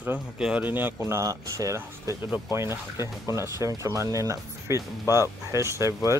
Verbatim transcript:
Oke, okay, hari ini aku nak share stage to the point lah. Oke, okay, aku nak share macam mana nak fit bulb H seven